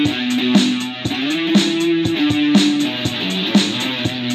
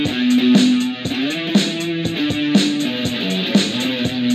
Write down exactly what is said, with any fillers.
(no speech)